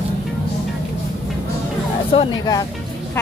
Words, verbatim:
โซนนี้ก็